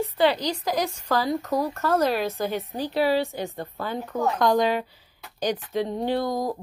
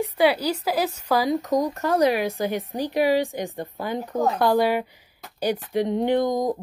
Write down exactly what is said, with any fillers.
Easter. Easter is fun, cool colors. So his sneakers is the fun, cool color. It's the new